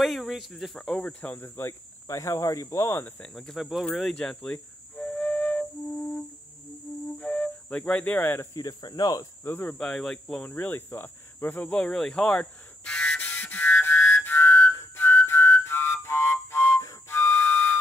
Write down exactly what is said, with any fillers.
The way you reach the different overtones is like by how hard you blow on the thing. Like if I blow really gently, like right there I had a few different notes. Those were by like blowing really soft. But if I blow really hard,